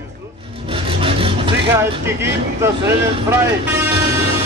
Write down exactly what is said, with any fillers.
Sicherheit gegeben, das Rennen frei.